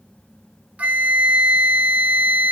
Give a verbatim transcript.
(no speech)